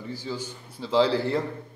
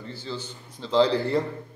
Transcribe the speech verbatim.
Aloysius, ist eine Weile her.